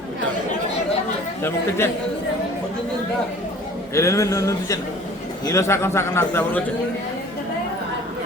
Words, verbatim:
Saya mau kerja. Ini ini nanti jen. Ini seakan-seakan nak tahu aja.